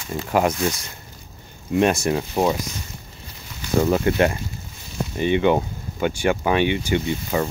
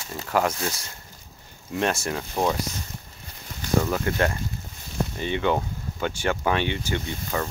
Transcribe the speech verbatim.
and cause this mess in the forest. So look at that. There you go. Put you up on YouTube, you pervert.